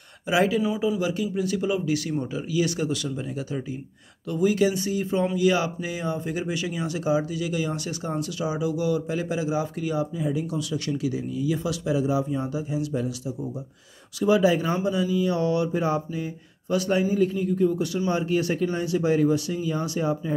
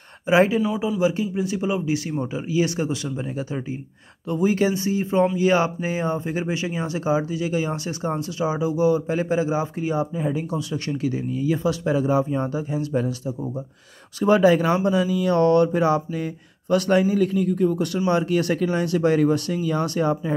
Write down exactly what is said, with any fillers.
Right A note on working principle of DC motor, ये इसका question बनेगा thirteen. तो वी कैन सी फ्रॉम, ये आपने फिगर बेशक यहाँ से काट दीजिएगा, यहाँ से इसका आंसर स्टार्ट होगा और पहले पैराग्राफ के लिए आपने हेडिंग कंस्ट्रक्शन की देनी है, ये फर्स्ट पैराग्राफ यहाँ तक हेंस बैलेंस तक होगा। उसके बाद डायग्राम बनानी है और फिर आपने फर्स्ट लाइन नहीं लिखनी क्योंकि वो क्वेश्चन मार्क की है, सेकंड लाइन से बाय रिवर्सिंग यहाँ से आपने